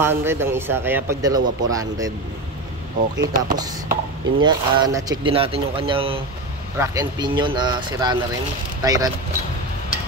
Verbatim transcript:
hundred ang isa, kaya pag dalawa four hundred. Okay, tapos yun nga, uh, na-check din natin yung kanyang rack and pinion, uh, sira na rin, tie rod.